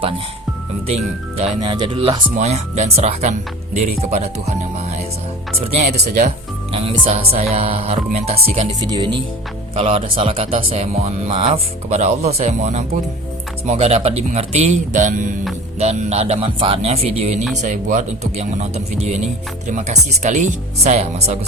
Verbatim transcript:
depannya. Yang penting jalani aja dulu lah semuanya dan serahkan diri kepada Tuhan Yang Maha Esa. Sepertinya itu saja yang bisa saya argumentasikan di video ini. Kalau ada salah kata saya mohon maaf, kepada Allah saya mohon ampun. Semoga dapat dimengerti dan dan ada manfaatnya video ini saya buat untuk yang menonton video ini. Terima kasih sekali. Saya Mas Agus